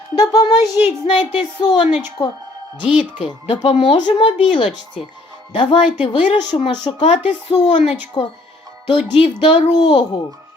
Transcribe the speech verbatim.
Допоможіть знайти сонечко. Дітки, допоможемо білочці. Давайте вирушимо шукати сонечко. Тоді в дорогу.